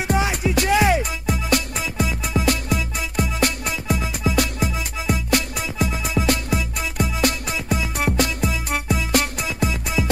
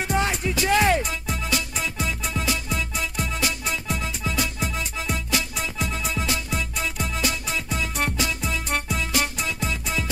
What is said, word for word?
Nós, D J!